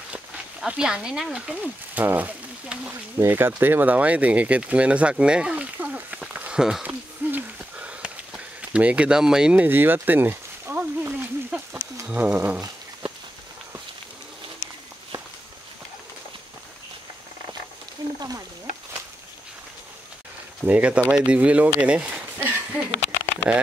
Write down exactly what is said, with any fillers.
අපි යන්නේ නම් මෙතනින්. හා. මේකත් එහෙම තමයි ඉතින්. ඒකෙත් වෙනසක් නැහැ. මේකේ ධම්ම ඉන්නේ ජීවත් වෙන්නේ. ඔව් නේ. හා. එන්න තමයි. මේක තමයි දිව්‍ය ලෝකෙනේ. ඈ